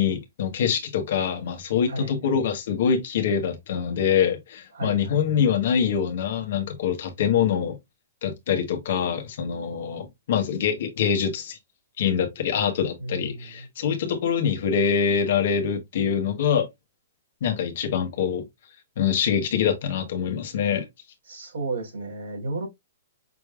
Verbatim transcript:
の景色とか、まあ、そういったはい。ところがすごい綺麗だったので、まあ、日はいはい。本にはないような、なんかこの建物だったりとか、その、まず芸、芸術品だったり、アートだったり、そういったところに触れられるっていうのが、なんか一番こう、うん、刺激的だったなと思いますね。そうですね。ヨーロッ